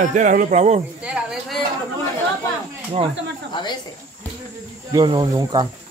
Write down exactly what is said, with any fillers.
¿Entera solo para vos? Entera, a veces. No. A veces. Yo no, nunca.